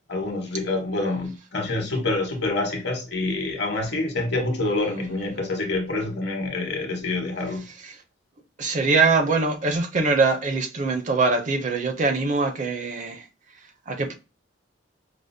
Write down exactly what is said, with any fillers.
algunas bueno, canciones súper súper básicas y aún así sentía mucho dolor en mis muñecas, así que por eso también eh, decidí dejarlo. Sería, bueno, eso es que no era el instrumento para ti, pero yo te animo a que, a que